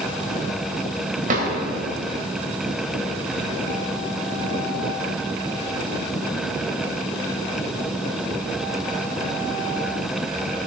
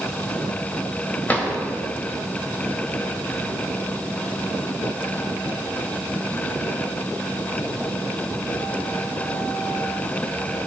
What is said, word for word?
(no speech)